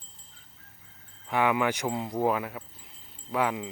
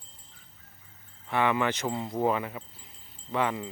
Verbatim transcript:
พามาชมวัวนะครับบ้าน